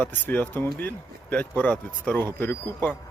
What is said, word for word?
свій автомобіль, п'ять порад від старого Перекупа.